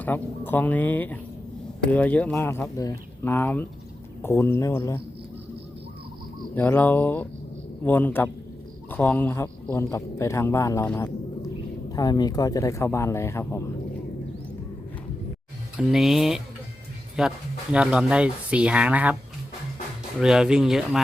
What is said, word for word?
ครับคลองนี้เรือเยอะมากครับเลยน้ำขุ่นไม่หมดเลยเดี๋ยวเราวนกลับคลองนะครับวนกลับไปทางบ้านเรานะครับถ้าไม่มีก็จะได้เข้าบ้านเลยครับผมวันนี้ยอดยอดรวมได้สี่หางนะครับเรือวิ่งเยอะมาก